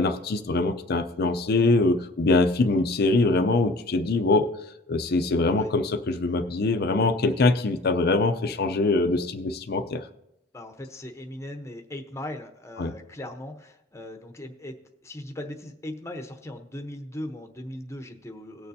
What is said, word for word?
Un artiste vraiment qui t'a influencé, heu, ou bien un film ou une série vraiment où tu t'es dit: «Waouh, heu, c'est c'est vraiment comme ça que je veux m'habiller», vraiment quelqu'un qui t'a vraiment fait changer, heu, de style vestimentaire? Bah, en fait, c'est Eminem et eight Mile, Ouais. heu, clairement, heu, donc em eight si je dis pas de bêtises, eight Mile est sorti en deux mille deux. Moi, en deux mille deux, j'étais au, heu